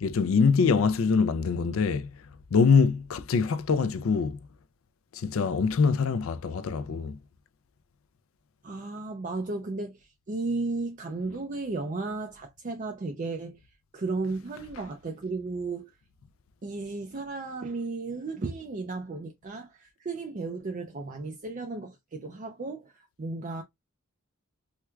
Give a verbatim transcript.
이게 좀 인디 영화 수준으로 만든 건데 너무 갑자기 확 떠가지고 진짜 엄청난 사랑을 받았다고 하더라고. 아, 맞아. 근데 이 감독의 영화 자체가 되게 그런 편인 것 같아. 그리고 이 사람이 흑인이다 보니까 흑인 배우들을 더 많이 쓰려는 것 같기도 하고, 뭔가